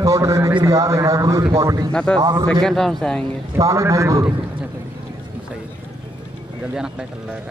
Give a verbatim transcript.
दौड़ लेने के लिए आ रहे हैं पुलिस पार्टी ना तो सेकंड राउंड से आएंगे साले जल्दी आना फ्लाइट चल रहा है।